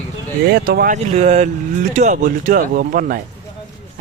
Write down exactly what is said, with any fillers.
এ তোমাক আজি লুটিয়াব লুটিয়াব গম পোৱা নাই